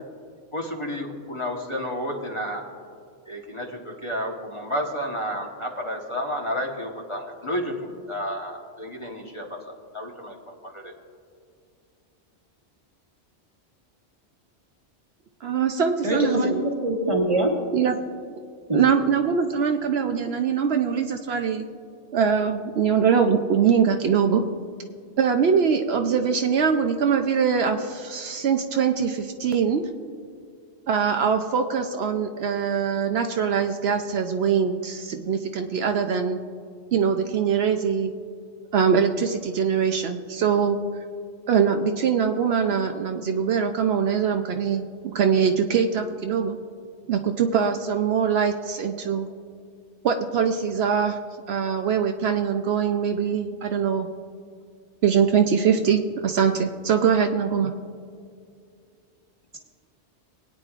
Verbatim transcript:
possibly kuna uhusiano wote na eh, kinachotokea huko Mombasa na hapa Dar es Salaam na like huko Tanga. Ndio hicho tu. Pengine uh, niishie hapa sasa. Na ulicho mwendelee. Asante sana. Na na ngoma tamani kabla huja nani naomba niulize swali uh, niondolee ujinga kidogo. Uh, mimi observation yangu ni kama vile uh, since twenty fifteen uh, our focus on uh, naturalized gas has waned significantly, other than you know the Kinyerezi um, electricity generation. So uh, na, between Nanguma na, na Mzibubero kama unaweza mkani mkani educate hapo kidogo na kutupa some more lights into what the policies are, uh, where we're planning on going, maybe I don't know, Vision twenty fifty. Asante. So go ahead, Nanguma.